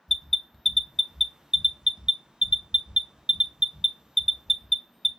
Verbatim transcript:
(no speech)